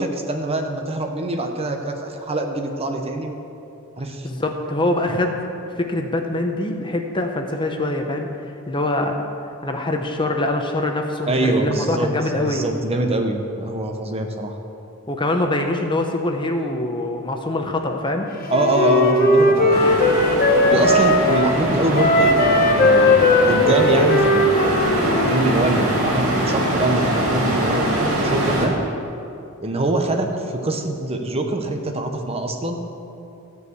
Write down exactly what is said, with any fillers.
استنى بقى لما تهرب مني بعد كده هجيلك في اخر حلقه تجيلي يطلع لي تاني. عارف. بالظبط، هو بقى خد فكرة باتمان دي حتة فلسفية شوية، فاهم؟ اللي هو أنا بحارب الشر، لا أنا الشر نفسه، مش عارف ايه. ايوه لا، الموضوع كان جامد بالظبط قوي. بالظبط جامد قوي، هو فظيع بصراحه. وكمان ما بينوش إن هو سوبر هيرو معصوم من الخطأ، فاهم؟ اه اه اه واصلا اللي عجبني قوي برضه قدام يعني في الفيلم الاول مش اكتر بقى من الجوكر ده، ان هو خدك في قصه جوكر وخليك تتعاطف معاه اصلا.